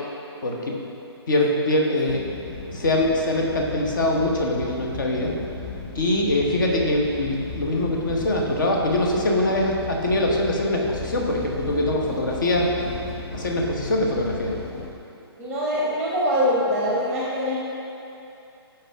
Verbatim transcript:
porque pier, pier, eh, se, ha, se ha mercantilizado mucho lo que es nuestra vida. Y eh, fíjate que lo mismo que tú mencionas, tu trabajo, yo no sé si alguna vez has tenido la opción de hacer una exposición, por ejemplo, que tomo fotografía, hacer una exposición de fotografía. No, no lo hago, la última vez